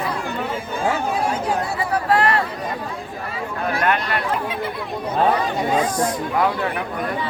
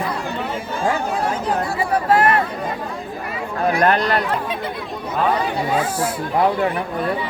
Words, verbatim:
લાલ લાલ ભાવ